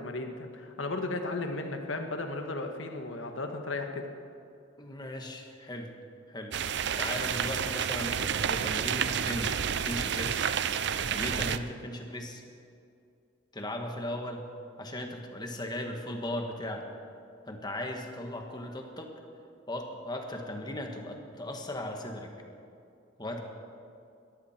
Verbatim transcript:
تمارين. انا برضو جاي اتعلم منك فاهم، بدل ما نفضل واقفين وعضلاتنا تريح كده. ماشي حلو حلو. تعالى دلوقتي مثلا تمرين البنش بريس تلعبها في الاول عشان انت بتبقى لسه جايب الفول باور بتاعك، فانت عايز تطلع كل طاقتك، واكتر تمرينه هتبقى تاثر على صدرك.